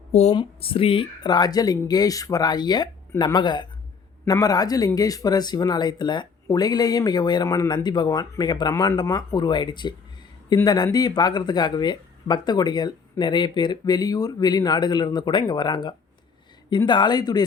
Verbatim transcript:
ஓம் ஸ்ரீ ராஜலிங்கேஸ்வராய நமக. நம்ம ராஜலிங்கேஸ்வர சிவன் ஆலயத்தில் உலகிலேயே மிக உயரமான நந்தி பகவான் மிக பிரம்மாண்டமாக உருவாயிடுச்சு. இந்த நந்தியை பார்க்குறதுக்காகவே பக்த கொடிகள் நிறைய பேர் வெளியூர் வெளிநாடுகளிலிருந்து கூட இங்கே வராங்க. இந்த ஆலயத்துடைய